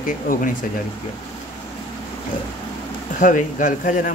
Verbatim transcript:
કે ઓગણીસ હજાર રૂપિયા। હવે ગાલખાજાના